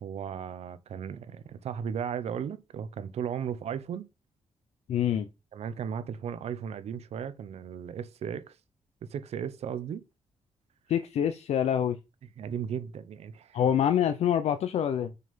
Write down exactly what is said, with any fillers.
هو كان صاحبي ده، عايز اقول لك هو كان طول عمره في ايفون. امم. كمان كان معاه تليفون ايفون قديم شويه، كان الاس اكس ستة اس قصدي. ستة اس يا لهوي. قديم جدا يعني. هو معاه من ألفين وأربعتاشر ولا ايه؟